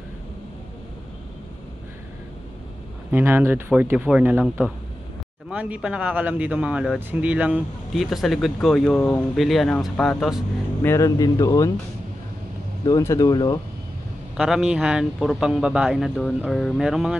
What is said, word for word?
nine forty-four na lang to. Sa mga hindi pa nakakalam dito mga lods, hindi lang dito sa likod ko yung bilihan ng sapatos, meron din doon doon sa dulo. Karamihan puro pang babae na doon, or merong mga